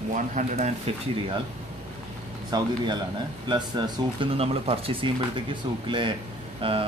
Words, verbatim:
one hundred fifty riyal Saudi riyal ആണ് plus സൂക്കിൽ നിന്ന് നമ്മൾ പർച്ചേസ് ചെയ്യുമ്പോഴത്തേക്ക് സൂക്കിലെ